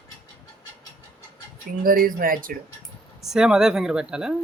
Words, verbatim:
Finger is matched. Same అదే finger పెట్టాలా?